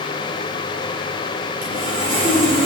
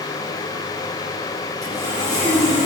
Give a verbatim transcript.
(no speech)